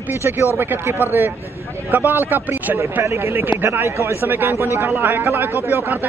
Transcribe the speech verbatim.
पीछे की ओर wicket keeper ने कमाल का पहले गेंद के गदाई को इस समय गेंद को निकाला है, कलाई को उपयोग करते